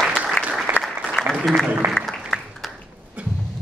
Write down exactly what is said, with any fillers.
Martin Heide.